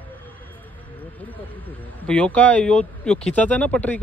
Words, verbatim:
यो का यो यो खिचायचा ना पटरी